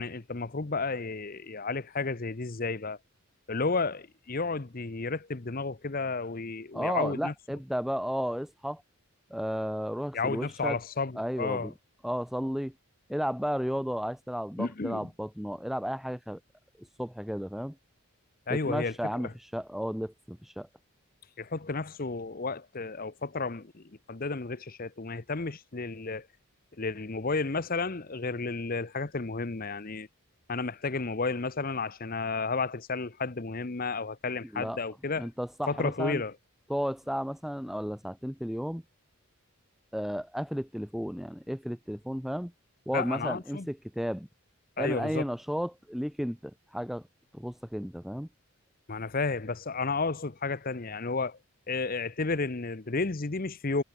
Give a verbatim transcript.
انت المفروض بقى ي- يعالج حاجة زي دي ازاي بقى؟ اللي هو يقعد يرتب دماغه كده وي- اه ويعود لا، نفسه. ابدأ بقى، اه اصحى، آه روح اغسل يعود نفسه على وشك. الصبر، ايوه اه. بز- اه صلي. العب بقى رياضة، عايز تلعب ضغط، تلعب بطنة، العب اي حاجة خ... الصبح كده، فاهم؟ ايوه، هي اتمشى يا عم في الفكرة. الشقة، اقعد لف في الشقة. يحط نفسه وقت او فترة محددة من غير شاشات، وما يهتمش لل... للموبايل مثلا غير للحاجات المهمة يعني. انا محتاج الموبايل مثلا عشان هبعت رسالة لحد مهمة او هكلم حد لا، او كده. انت الصح فترة مثلا طويلة. تقعد ساعة مثلا ولا ساعتين في اليوم، آه قافل التليفون، يعني اقفل التليفون، فاهم؟ واقعد لا، انا مثلا اقصد. امسك كتاب، اعمل ايوه اي بالظبط. نشاط ليك انت، حاجة تخصك انت، فاهم؟ ما انا فاهم، بس انا اقصد حاجة تانية يعني. هو اه، اعتبر ان الريلز دي مش في يوم.